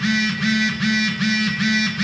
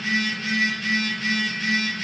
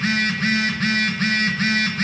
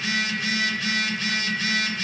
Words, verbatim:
(no speech)